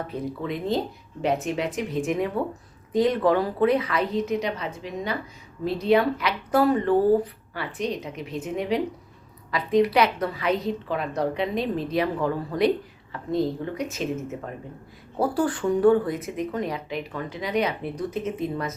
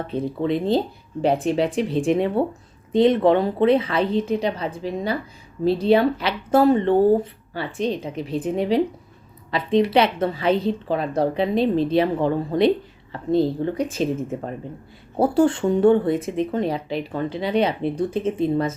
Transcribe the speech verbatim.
করে নিয়ে ব্যাচে ব্যাচে ভেজে নেব। তেল গরম করে হাই হিটে এটা ভাজবেন না, মিডিয়াম একদম লো আঁচে এটাকে ভেজে নেবেন। আর তেলটা একদম হাই হিট করার দরকার নেই, মিডিয়াম গরম হলেই আপনি এইগুলোকে ছেড়ে দিতে পারবেন। কত সুন্দর হয়েছে দেখুন, এয়ারটাইট কন্টেনারে আপনি দু থেকে তিন মাস